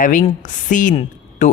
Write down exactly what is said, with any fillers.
having seen to